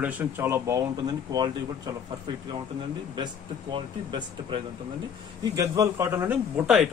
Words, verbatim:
Production చాలా బాగుంటుందండి, quality కూడా చాలా పర్ఫెక్ట్ గా ఉంటుందండి, బెస్ట్ క్వాలిటీ బెస్ట్ ప్రైస్ ఉంటుందండి. ఈ గద్వాల్ కాటన్ అంటే బుట్ట ఐటమ్.